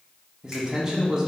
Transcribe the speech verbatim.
His attention was